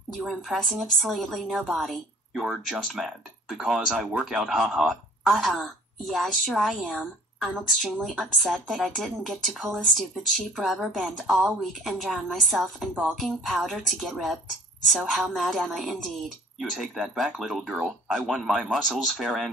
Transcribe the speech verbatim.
You're impressing absolutely nobody. You're just mad because I work out, haha. Uh-huh. Yeah, sure I am. I'm extremely upset that I didn't get to pull a stupid cheap rubber band all week and drown myself in bulking powder to get ripped. So how mad am I indeed? You take that back, little girl. I won my muscles fair and